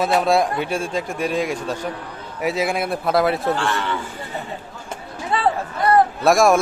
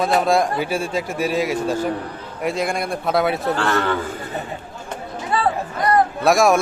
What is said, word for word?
আমরা ভিডিও দিতে একটু দেরি হয়ে গেছে দর্শক, এই যে এখানে কিন্তু ফাটাফাটি চলতেছে। লাগাও।